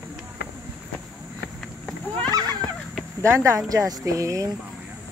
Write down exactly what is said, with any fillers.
Dahan-dahan, Justin.